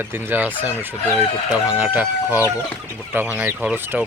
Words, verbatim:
দিন যা আছে আমি শুধু ওই ভুট্টা ভাঙাটা খাওয়াবো। ভুট্টা ভাঙায় খরচটাও